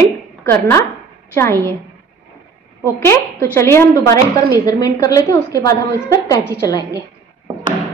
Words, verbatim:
करना चाहिए। ओके, तो चलिए हम दोबारा एक बार मेजरमेंट कर लेते हैं, उसके बाद हम इस पर कैंची चलाएंगे।